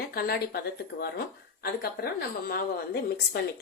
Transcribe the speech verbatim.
கண்ணாடி பதத்துக்கு வரும். அதுக்கப்புறம் நம்ம மாவை வந்து மிக்ஸ் பண்ணிக்கலாம்.